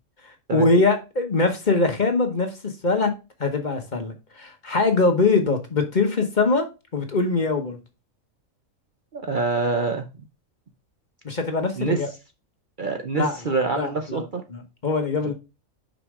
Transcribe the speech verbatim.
طيب. وهي نفس الرخامة بنفس السؤال هت- هتبقى أسهل لك. حاجة بيضة بتطير في السماء وبتقول مياو برضه. آه مش هتبقى نفس الإجابة. نسر. آه لا نسر لا عامل لا نفسه لا, قطة. لا. هو الإجابة